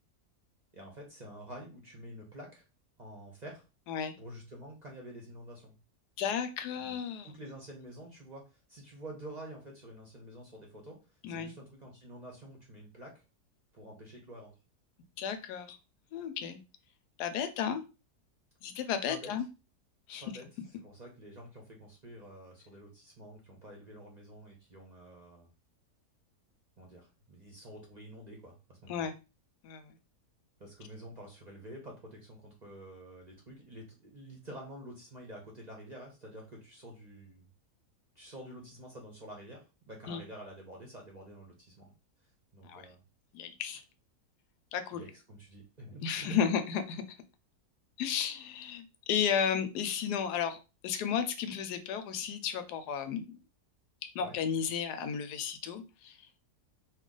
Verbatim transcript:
Et en fait, c'est un rail où tu mets une plaque en fer Ouais. pour justement quand il y avait les inondations. Donc toutes D'accord! les anciennes maisons, tu vois si tu vois deux rails en fait sur une ancienne maison sur des photos, c'est juste Ouais. un truc anti-inondation où tu mets une plaque pour empêcher que l'eau elle rentre. D'accord. Ah OK. Pas bête, hein? C'était pas Pas bête, bête, hein? pas bête. C'est pour ça que les gens qui ont fait construire, heu, sur des lotissements, qui ont pas élevé leur maison et qui ont, heu comment dire? Ils se sont retrouvés inondés quoi, à ce moment-là. Ouais. Ouais, ouais. Parce que maison pas surélevée, pas de protection contre, heu, les trucs. Les t littéralement le lotissement il est à côté de la rivière, hein, c'est-à-dire que tu sors du tu sors du lotissement, ça donne sur la rivière. Bah, quand la Mmh. rivière elle a débordé, ça a débordé dans le lotissement. Donc Ah heu ouais. Yikes! Pas cool. Yikes, comme tu dis. Et hem et sinon, alors, parce que moi, ce qui me faisait peur aussi, tu vois, pour, hem, Ouais. m'organiser à me lever si tôt